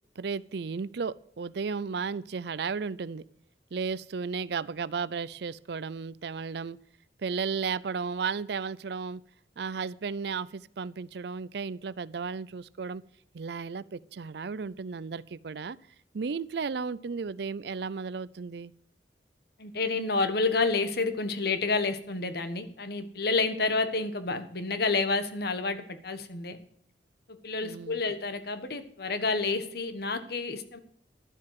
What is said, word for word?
ప్రతి ఇంట్లో ఉదయం మంచి హడావిడుంటుంది. లేస్తూనే గబగబా బ్రష్ చేసుకోవడం, తెమలడం, పిల్లల్ని లేపడం, వాళ్ళని తెమల్చడం, ఆహ్, హస్బెండ్‌ని ఆఫీస్‌కి పంపించడం, ఇంకా ఇంట్లో పెద్దవాళ్ళని చూసుకోవడం, ఇలా ఇలా పిచ్చ హడావిడుంటుంది అందరికీ కూడా. మీ ఇంట్లో ఎలా ఉంటుంది ఉదయం? ఎలా మొదలవుతుంది? అంటే నేను నార్మల్‌గా లేసేది కొంచెం లేట్‌గా లేస్తుండేదాన్ని. కానీ పిల్లలైన తర్వాత ఇంకా బ భిన్నగా లేవాల్సిన అలవాటు పట్టాల్సిందే. సో, పిల్లలు హ్మ్. స్కూలెళ్తారు కాబట్టి త్వరగా లేసి నాకే ఇష్టం